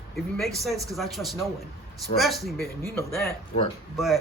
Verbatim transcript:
If it makes sense, because I trust no one, especially right. men. You know that. Right. But